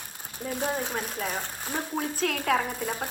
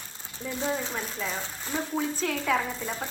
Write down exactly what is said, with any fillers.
ഇതെന്തോ എനിക്ക് മനസ്സിലായോ? നമ്മൾ കുളിച്ച് കഴിഞ്ഞിട്ട് ഇറങ്ങത്തില്ല, അപ്പം